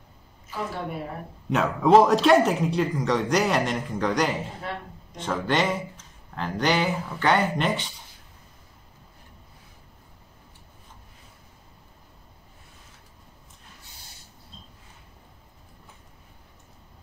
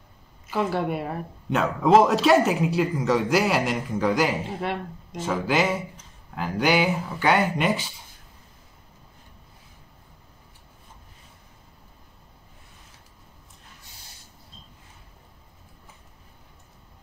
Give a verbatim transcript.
Can't go there, right? No. Well, it can technically. It can go there and then it can go there. Okay. Yeah. So there and there. Okay, next.